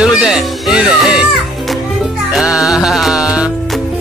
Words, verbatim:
对不对？对不对？哎，啊哈哈。